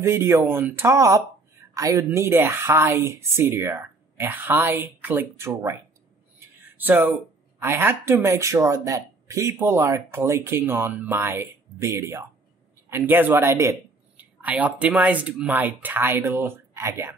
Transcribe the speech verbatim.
video on top, I would need a high C T R, a high click-through rate. So I had to make sure that people are clicking on my video. And guess what I did? I optimized my title again.